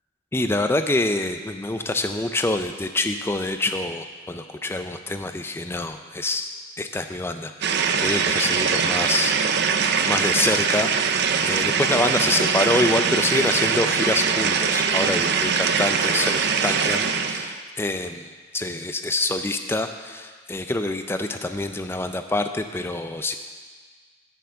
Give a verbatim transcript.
Y la verdad que me me gusta hace mucho, de, de chico, de hecho, cuando escuché algunos temas dije, no, es, esta es mi banda. Quería que recibirlos más, más de cerca. Eh, después la banda se separó igual, pero siguen haciendo giras juntos. Ahora el, el cantante, Serj Tankian, eh, se- es, es solista. Eh, creo que el guitarrista también tiene una banda aparte, pero sí,